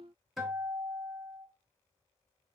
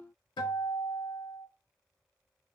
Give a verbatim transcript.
(no speech)